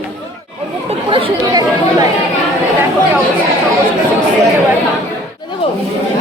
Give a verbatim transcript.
পুরো